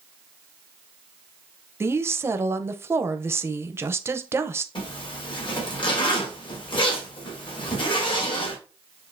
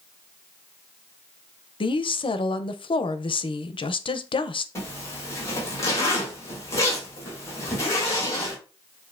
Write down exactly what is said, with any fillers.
These settle on the floor of the sea just as dust.